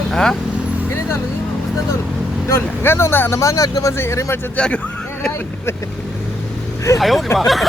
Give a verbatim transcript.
Ha? Ganito, basta tol. Tol, nga nung na, namangag naman si Rimar Santiago. Ayaw, di ba?